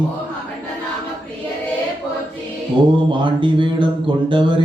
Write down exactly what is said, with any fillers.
ஓம் aunty வேடம் கொண்டவரே